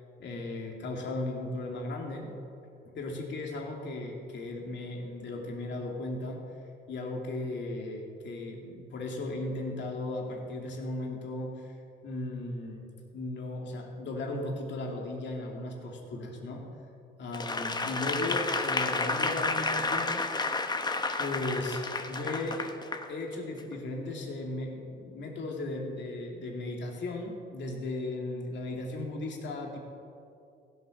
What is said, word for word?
eh, causado ningún problema grande, pero sí que es algo que, que me, de lo que me he dado cuenta y algo que, que por eso he intentado a partir de ese momento mmm, no, o sea, doblar un poquito la rodilla en algunas posturas, ¿no? Uh, y luego, eh, pues, he hecho diferentes eh, me, métodos de, de, de meditación, desde la meditación budista